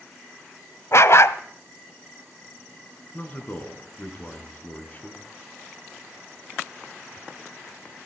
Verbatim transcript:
Not at all, replied his lordship.